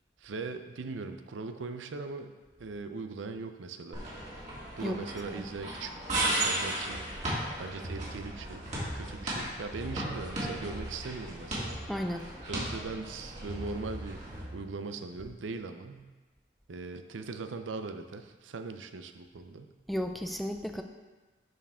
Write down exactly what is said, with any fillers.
Ve bilmiyorum, kuralı koymuşlar ama e, uygulayan yok mesela. Bu yok. Mesela izleyen küçük çocuklar için bence tehlikeli bir şey, kötü bir şey. Ya benim için de mesela görmek istemiyorum mesela. Aynen. Önceden normal bir uygulama sanıyorum. Değil ama. E, Twitter zaten daha da beter. Sen ne düşünüyorsun bu konuda? Yok, kesinlikle kat-